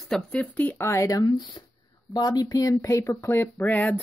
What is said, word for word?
of fifty items: bobby pin, paper clip, brads,